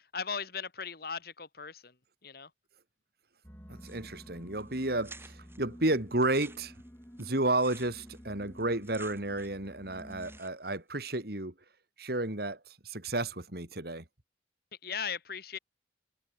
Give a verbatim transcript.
I've always been a pretty logical person, you know. That's interesting. You'll be a you'll be a great zoologist and a great veterinarian, and I I, I appreciate you sharing that success with me today. Yeah, I appreciate